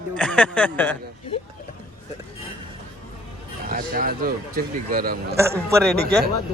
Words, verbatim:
આ ચા જો ચકડી ગરમ ઉપર એની કે